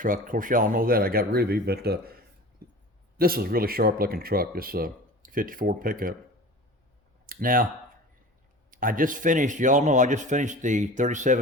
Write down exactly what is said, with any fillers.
truck. Of course, y'all know that I got Ruby, but uh, this is a really sharp looking truck. This uh, fifty-four pickup. Now, I just finished, y'all know I just finished the thirty-seven